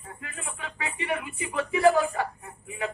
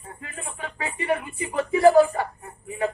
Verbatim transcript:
ಹೆಣ್ಣು ಮಕ್ಕಳ ಪೆಟ್ಟಿನ ರುಚಿ ಗೊತ್ತಿಲ್ಲ ಬಹುಶಃ. ನಿನ್ನ